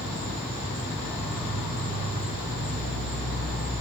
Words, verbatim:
(no speech)